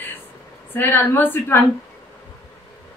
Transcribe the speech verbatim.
Sir, almost twenty